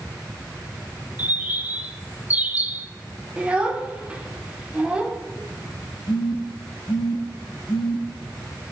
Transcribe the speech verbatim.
Hello? Hello?